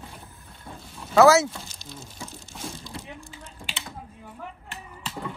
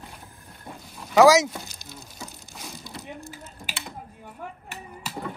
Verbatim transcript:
Không anh?